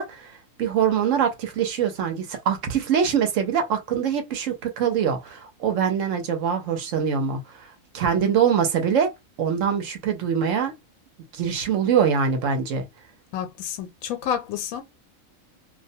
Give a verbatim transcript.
bir hormonlar aktifleşiyor sanki. Aktifleşmese bile aklında hep bir şüphe kalıyor. O benden acaba hoşlanıyor mu? Kendinde olmasa bile ondan bir şüphe duymaya girişim oluyor yani bence. Haklısın. Çok haklısın.